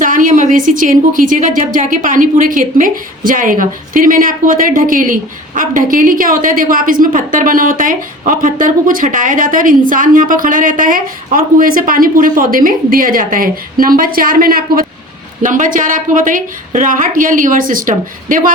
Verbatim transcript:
तार या मवेशी चेन को खींचेगा, जब जाके पानी पूरे खेत में जाएगा। फिर मैंने आपको बताया ढकेली। अब ढकेली क्या होता है, देखो आप इसमें पत्थर बना होता है और पत्थर को कुछ हटाया जाता है और इंसान यहाँ पर खड़ा रहता है और कुएं से पानी पूरे पौधे में दिया जाता है। नंबर चार मैंने आपको नंबर चार आपको बताइए राहट या लीवर सिस्टम। देखो